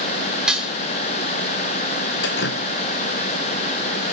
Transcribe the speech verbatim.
(no speech)